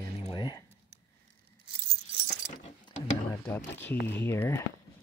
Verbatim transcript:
Anyway. And then I've got the key here.